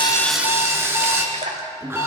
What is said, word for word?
(no speech)